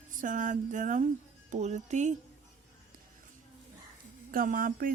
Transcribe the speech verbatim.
सनातनम पूर्ति कमापि